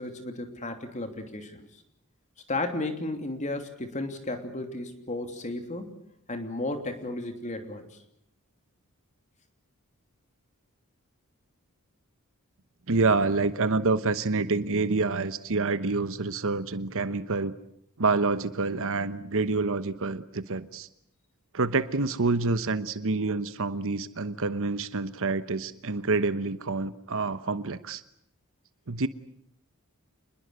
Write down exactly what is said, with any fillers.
research with the practical applications. So that making India's defense capabilities both safer and more technologically advanced. Yeah, like another fascinating area is D R D O's research in chemical, biological, and radiological defense. Protecting soldiers and civilians from these unconventional threats is incredibly con- uh, complex.